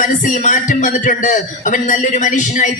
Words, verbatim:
മനസ്സിൽ മാറ്റം വന്നിട്ടുണ്ട്. അവൻ നല്ലൊരു മനുഷ്യനായി